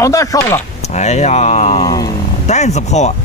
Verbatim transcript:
脑袋烧了。哎呀，担子破。